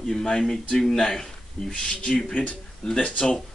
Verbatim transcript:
you made me do now, you stupid little